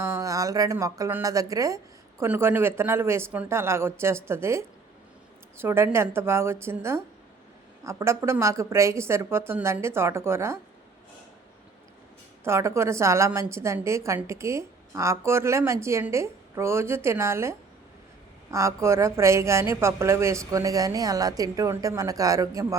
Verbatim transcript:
Already మొక్కలు ఉన్న దగ్గరే కొన్ని కొన్ని విత్తనాలు వేసుకుంటే అలాగ వచ్చేస్తుంది. చూడండి ఎంత బాగా వచ్చిందో. అప్పుడప్పుడు మాకు ఫ్రైకి సరిపోతుందండి తోటకూర. తోటకూర చాలా మంచిదండి కంటికి. ఆకుకూరలే మంచివండి, రోజు తినాలి. ఆకుకూర ఫ్రై కానీ పప్పులో వేసుకొని కానీ అలా తింటూ ఉంటే మనకు ఆరోగ్యం